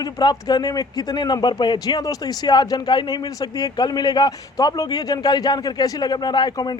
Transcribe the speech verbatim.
प्राप्त करने में कितने नंबर पर है। जी हाँ दोस्तों, इससे आज जानकारी नहीं मिल सकती है, कल मिलेगा। तो आप लोग ये जानकारी जानकर कैसी लगे अपना राय कमेंट